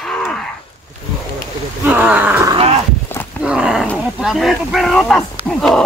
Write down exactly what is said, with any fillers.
Sampai ke perotas.